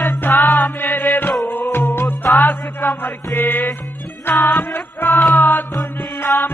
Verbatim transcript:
सा मेरे रो तास कमर के नाम का दुनिया